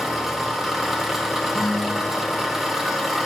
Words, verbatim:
(no speech)